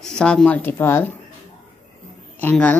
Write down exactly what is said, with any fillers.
solve multiple angle